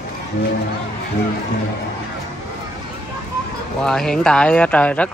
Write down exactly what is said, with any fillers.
Wow, hiện tại trời rất